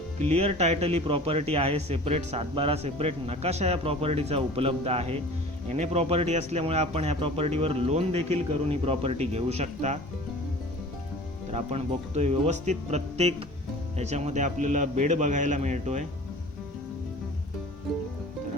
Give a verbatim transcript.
Clear title ही property आहे separate, सातबारा separate नकाशा या प्रॉपर्टीचा उपलब्ध आहे. एन ए प्रॉपर्टी असल्यामुळे आपण ह्या प्रॉपर्टीवर लोन देखील करून ही प्रॉपर्टी घेऊ शकता. तर आपण बघतोय व्यवस्थित प्रत्येक ह्याच्यामध्ये आपल्याला बेड बघायला मिळतोय.